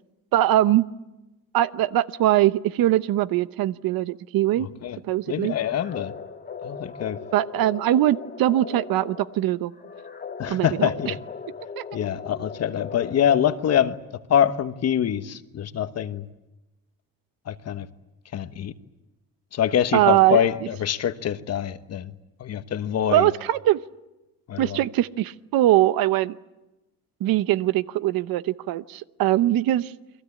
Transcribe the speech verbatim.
But um, I, that, that's why if you're allergic to rubber, you tend to be allergic to kiwi, okay. supposedly. Maybe I am then. I don't think I've... But um, I would double check that with Doctor Google. Or maybe not. yeah, yeah I'll, I'll check that. But yeah, luckily, I'm, apart from kiwis, there's nothing I kind of can't eat. So I guess you have uh, quite a restrictive diet then, or you have to avoid. Well, it was kind of restrictive before I went vegan with with inverted quotes, um, because